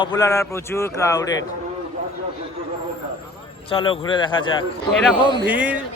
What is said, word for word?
Popular আর প্রচুর crowded. চলো ঘুরে দেখা যাক। এরকম ভিড়